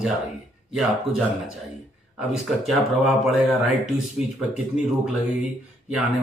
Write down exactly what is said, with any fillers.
जा रही है, यह आपको जानना चाहिए। अब इसका क्या प्रभाव पड़ेगा, राइट टू स्पीच पर कितनी रोक लगेगी, ये आने